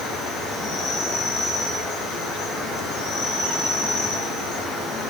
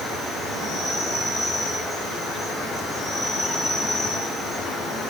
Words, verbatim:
(no speech)